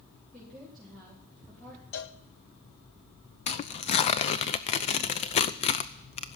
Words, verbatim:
be good to have a partner.